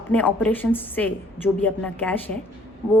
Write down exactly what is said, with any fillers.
अपने ऑपरेशंस से जो भी अपना कैश है वो